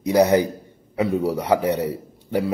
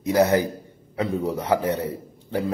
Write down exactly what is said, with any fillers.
إلهي عمري قوضة حق يا رأي